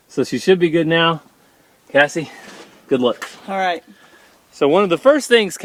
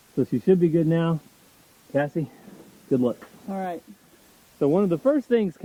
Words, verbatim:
So she should be good now. Cassie, good luck. All right. So one of the first things